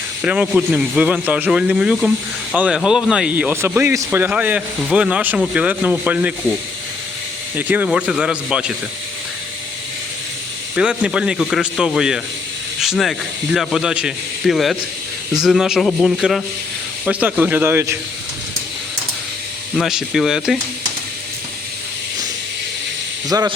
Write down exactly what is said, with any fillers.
прямокутним вивантажувальним люком, але головна її особливість полягає в нашому пілетному пальнику, який ви можете зараз бачити. Пілетний пальник використовує шнек для подачі пілет з нашого бункера. Ось так виглядають наші пілети. Зараз